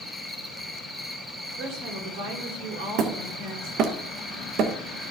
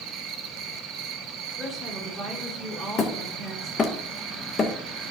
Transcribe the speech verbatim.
First, I will divide with you all of my parents'